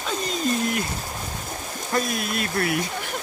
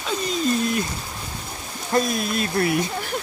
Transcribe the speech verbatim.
はいはいブイ